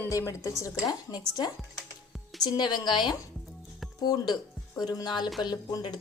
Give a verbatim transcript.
வெந்தயம் எடுத்து வச்சிருக்கிறேன். நெக்ஸ்ட்டு சின்ன வெங்காயம், பூண்டு ஒரு நாலு பல்லு பூண்டு எடுத்து